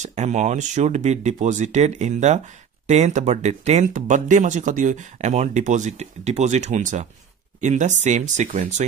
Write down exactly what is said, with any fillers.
amount should be deposited in the tenth birthday. tenth birthday ma चाहिँ कति amount deposit deposit हुन्छ in the same sequence. So